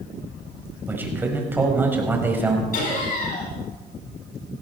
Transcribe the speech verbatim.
But you couldn't have told much of what they found.